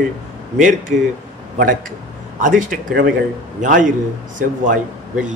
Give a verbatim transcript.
மேற்கு, வடக்கு. அதிர்ஷ்ட கிழமைகள் ஞாயிறு, செவ்வாய், வெள்ளி.